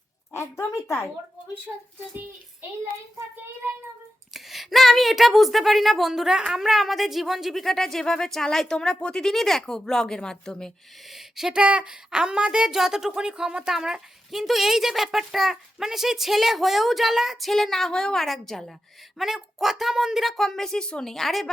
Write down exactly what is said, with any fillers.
একদমই তাই। ওর ভবিষ্যৎ যদি এই লাইন থাকে এই লাইন হবে না। আমি এটা বুঝতে পারি না বন্ধুরা, আমরা আমাদের জীবন জীবিকাটা যেভাবে চালাই তোমরা প্রতিদিনই দেখো ব্লগের মাধ্যমে, সেটা আমাদের যতটুকুনি ক্ষমতা আমরা, কিন্তু এই যে ব্যাপারটা মানে সেই ছেলে হয়েও জ্বালা ছেলে না হয়েও আর এক জ্বালা, মানে কথা মন্দিরা কম বেশি শোনে। আরে